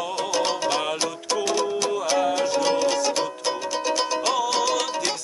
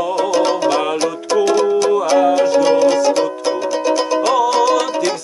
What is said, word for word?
Malutku až do skutku.